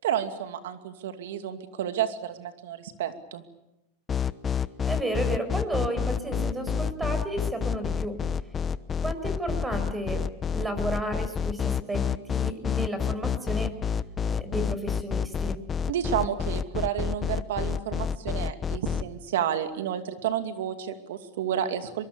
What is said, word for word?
Però insomma anche un sorriso, un piccolo gesto trasmettono rispetto. È vero, è vero, quando i pazienti si sentono ascoltati si aprono di più. Quanto è importante lavorare su questi aspetti nella formazione eh, dei professionisti? Diciamo che curare il non verbale in formazione è essenziale, inoltre tono di voce, postura e ascoltare